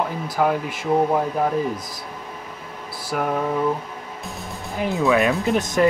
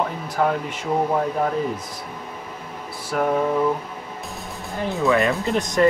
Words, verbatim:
Not entirely sure why that is. So anyway, I'm gonna say